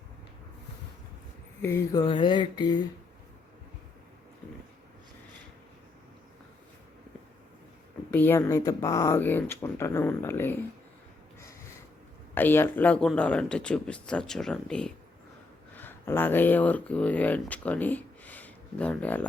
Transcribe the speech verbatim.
এই গলাটি బియ్యాన్ని అయితే బాగా వేయించుకుంటూనే ఉండాలి. అవి ఎట్లాగా ఉండాలంటే చూపిస్తా చూడండి. అలాగే వరకు వేయించుకొని దాన్ని అలా